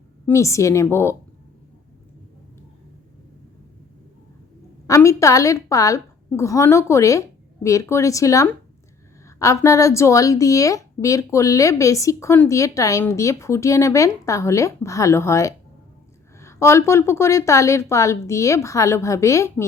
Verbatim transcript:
মিশিয়ে নেব। আমি তালের পাল্প ঘন করে বের করেছিলাম। আপনারা জল দিয়ে বের করলে বেশিক্ষণ দিয়ে টাইম দিয়ে ফুটিয়ে নেবেন, তাহলে ভালো হয়। অল্প অল্প করে তালের পাল্প দিয়ে ভালোভাবে